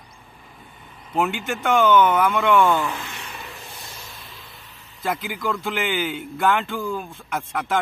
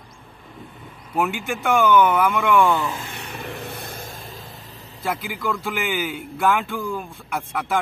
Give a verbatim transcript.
पंडिते तो आमर चाकरी करुले गाँठू सात